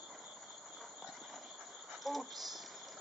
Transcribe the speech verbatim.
Oops.